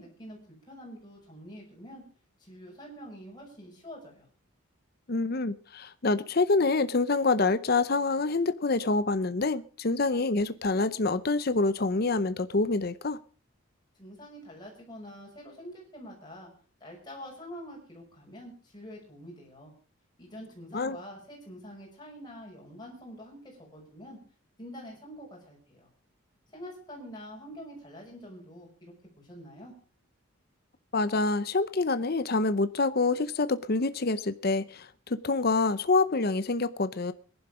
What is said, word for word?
느끼는 불편함도 정리해두면 진료 설명이 훨씬 쉬워져요. 음, 나도 최근에 증상과 날짜, 상황을 핸드폰에 적어봤는데 증상이 계속 달라지면 어떤 식으로 정리하면 더 도움이 될까? 증상이 달라지거나 새로 생길 때마다 날짜와 상황을 기록하면 진료에 도움이 돼요. 이전 아, 증상과 새 증상의 차이나 연관성도 함께 적어두면 진단에 참고가 잘 돼요. 생활 습관이나 환경이 달라진 점도 기록해 보셨나요? 맞아. 시험 기간에 잠을 못 자고 식사도 불규칙했을 때 두통과 소화불량이 생겼거든.